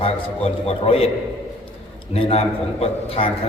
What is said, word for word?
ทางสกลจังหวัดร้อยเอ็ดในนามของประธานคณะ